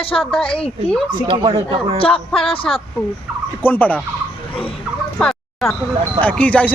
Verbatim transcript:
সাদা এই কি চক পাড়া সাতপুর কোন পাড়া কি চাইছে